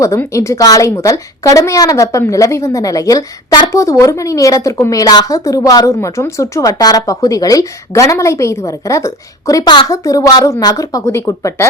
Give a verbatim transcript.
இன்று காலை முதல் கடுமையான வெப்பம் நிலவி வந்த நிலையில் தற்போது ஒரு மணி நேரத்திற்கும் மேலாக திருவாரூர் மற்றும் சுற்று வட்டார பகுதிகளில் கனமழை பெய்து வருகிறது. குறிப்பாக திருவாரூர் நகர் பகுதிக்குட்பட்ட